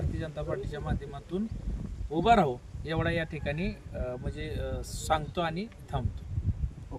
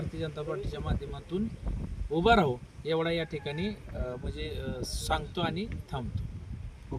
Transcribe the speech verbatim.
भारतीय जनता पार्टीच्या माध्यमातून उभा राहू एवढा या ठिकाणी म्हणजे सांगतो आणि थांबतो.